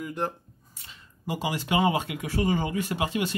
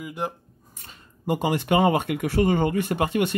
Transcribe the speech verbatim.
Donc en espérant avoir quelque chose aujourd'hui, c'est parti, voici